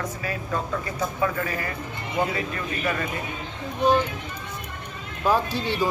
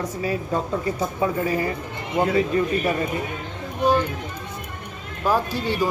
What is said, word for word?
में डॉक्टर के थप्पड़ जड़े हैं, वो अपनी ड्यूटी कर रहे थे, वो बात की गई दोनों